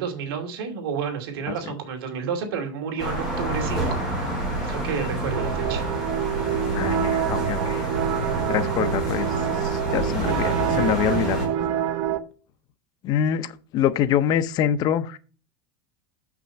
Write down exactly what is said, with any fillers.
dos mil once, o bueno, sí tiene razón, como en el dos mil doce, pero él murió en octubre cinco. Es lo que recuerdo la fecha. Ah, ok, ok. Gracias por darlo, ya se me había, se me había olvidado. Mm, lo que yo me centro